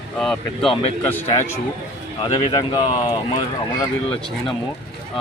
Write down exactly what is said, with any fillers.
పెద్ద అంబేద్కర్ స్టాచ్యూ, అదేవిధంగా అమర అమరవీరుల చిహ్నము,